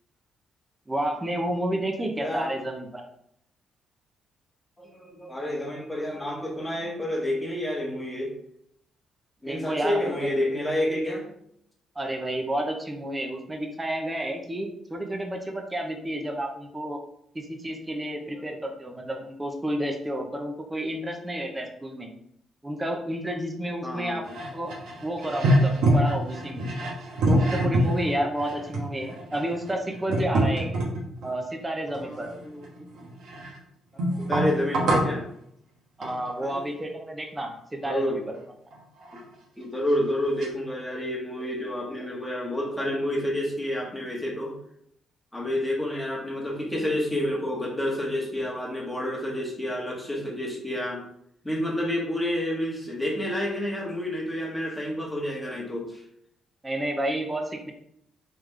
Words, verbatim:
वो आपने वो मूवी देखी क्या, तारे जमीन पर? तारे जमीन पर यार नाम तो सुना है पर देखी नहीं यार ये मूवी है। मीन्स देखो अच्छी है यार क्या मूवी है, देखने लायक है क्या? अरे भाई बहुत अच्छी मूवी है। उसमें दिखाया गया है कि छोटे छोटे बच्चों पर क्या बीतती है जब आप उनको किसी चीज के लिए प्रिपेयर करते हो, मतलब उनको स्कूल भेजते हो पर उनको कोई इंटरेस्ट नहीं रहता है स्कूल में। उनका इंटरेस्ट जिसमें उसमें हाँ आप उनको वो करो, मतलब पढ़ाओ उसी में। तो उस पर पूरी मूवी है यार, बहुत अच्छी मूवी है। अभी उसका सीक्वल भी आ रहा है, अ, सितारे जमीन पर। तारे जमीन पर क्या? अ, वो अभी थिएटर में देखना, सितारे जमीन जरूर, पर। जरूर जरूर देखूंगा यार ये मूवी जो आपने मेरे को यार बहुत सारी मूवी सजेस्ट की है आपने वैसे तो। अभी देखो ना यार आपने मतलब कितने सजेस्ट किए मेरे को, गद्दार सजेस्ट किया, बाद में बॉर्डर सजेस्ट किया, लक्ष्य सजेस्ट किया। मीन्स मतलब ये पूरे मीन्स देखने लायक है ना यार मूवी, नहीं तो यार मेरा टाइम पास हो जाएगा नहीं तो। नहीं नहीं भाई, बहुत सीखने